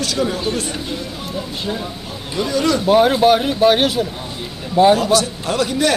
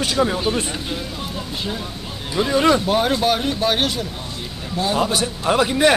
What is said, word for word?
Çıkamıyor otobüs. Yürü yürü. Bağırıyor bağırıyor bağırıyor söyle. Bağırıyor. Araba kimde?